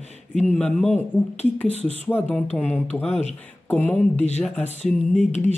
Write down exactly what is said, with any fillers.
une maman ou qui que ce soit dans ton entourage, comment déjà à se négliger